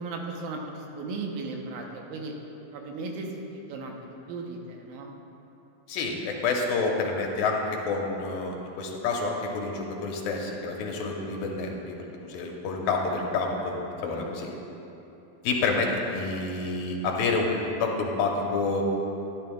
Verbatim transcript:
Una persona più disponibile in pratica, quindi probabilmente si fiddano anche di più di te, no? Sì, e questo permette anche con in questo caso anche con i giocatori stessi, che alla fine sono tuoi dipendenti, perché tu sei un po' il capo del campo, mettiamola così. Ti permette di avere un contatto empatico